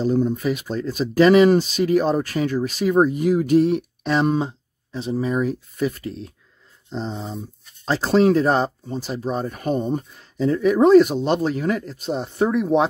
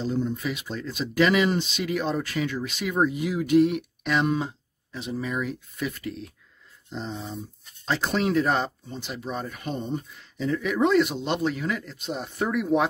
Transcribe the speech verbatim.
aluminum faceplate. It's a Denon C D auto changer receiver U D M as in Mary fifty. Um, I cleaned it up once I brought it home, and it, it really is a lovely unit. It's uh, thirty watts